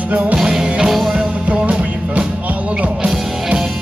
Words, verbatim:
Still hanging around the corner, we felt all alone.